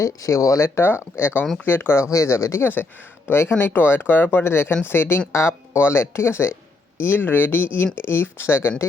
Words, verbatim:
সেই ওয়ালেটটা account create করা হয়ে যাবে। ঠিক আছে, তো এখানে একটু ওয়েট করার পরে দেখেন সেটিং আপ ওয়ালেট, ঠিক আছে, ইল রেডি ইন ইফ সেকেন্ড।